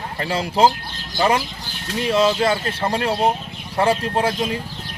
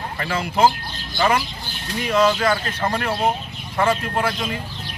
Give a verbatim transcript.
ফাইনা অংথং কারণ ini যে আর কি সামানি হব সারা ত্রিপুরার জন্য